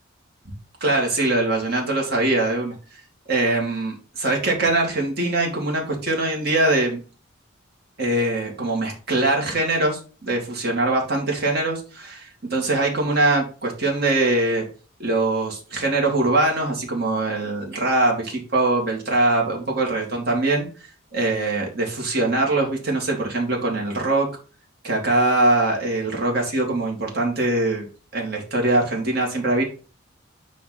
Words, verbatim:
Claro, sí, lo del vallenato lo sabía de una. Em, sabés que acá en Argentina hay como una cuestión hoy en día de eh, como mezclar géneros, de fusionar bastantes géneros. Entonces hay como una cuestión de los géneros urbanos, así como el rap, el hip hop, el trap, un poco el reggaetón también, eh, de fusionarlos, viste, no sé, por ejemplo, con el rock, que acá el rock ha sido como importante en la historia de Argentina, siempre ha habido